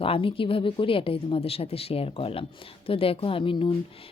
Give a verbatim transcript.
তো আমি কিভাবে করি এটাই তোমাদের সাথে শেয়ার করলাম। তো দেখো আমি নুন